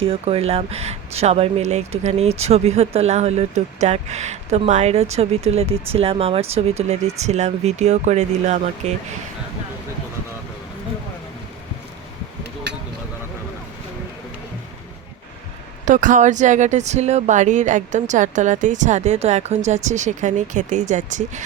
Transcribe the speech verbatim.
Video করলাম, সবাই মিলে একটুখানি ছবিও তোলা হলো টুকটাক। তো মায়েরও ছবি তুলে দিচ্ছিলাম, আমার ছবি তুলে দিচ্ছিলাম, ভিডিও করে দিল আমাকে। তো খাওয়ার জায়গাটা ছিল বাড়ির একদম চারতলাতেই ছাদে, তো এখন যাচ্ছি সেখানেই খেতেই যাচ্ছি।